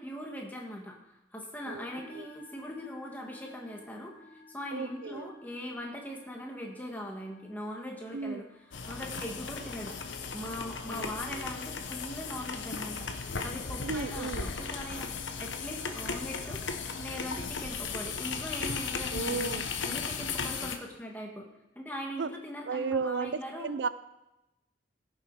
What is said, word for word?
Pure veg అనమాట. అస్సలు ఆయనకి శివుడికి రోజు అభిషేకం చేస్తారు. సో ఆయన ఓకే. ఇంట్లో ఏ వంట చేసినా కానీ వెజ్జే కావాలి ఆయనకి. నాన్ వెజ్ జోలికి హ్మ్. వెళ్ళడు. అసలు ఎగ్ కూడా తినడు. మా మా వారు ఎలా అంటే ఫుల్ నాన్ వెజ్ అనమాట. అది పప్పు హ్మ్. అయినా హ్మ్. పప్పుచారైనా అట్లీస్ట్ ఆమ్లెట్ లేదంటే చికెన్ పకోడీ. ఇంట్లో ఏం తినలేదు. ఓహ్! అదే చికెన్ పకోడీ కొనుక్కొచ్చుకునే టైపు. అంటే ఆయన ఇంట్లో తినరు కానీ మా అయ్యో! అంటే మామయ్య గారు చికెన్ బా